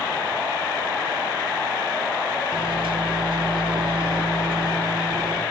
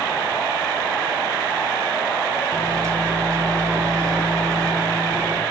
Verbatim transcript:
(no speech)